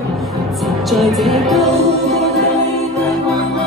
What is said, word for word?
在這高